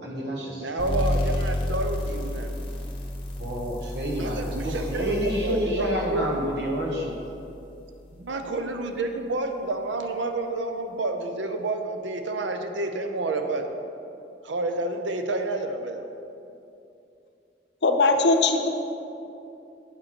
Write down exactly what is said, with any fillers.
Anche la stessa. No, io non adoro Tinder. Oh, sveglio. Ma con le ruote che poi, da mamma, ma con un po' di tempo, poi di tomare, di date in muore per. Khare da date in altro per. O bacio ci